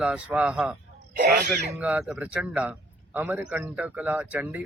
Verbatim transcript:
स्वाहा सागलिंगात प्रचंडा अमरकंटकला चंडी